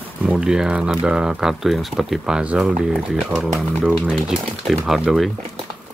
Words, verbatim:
Kemudian ada kartu yang seperti puzzle di, di Orlando Magic Team Hardaway.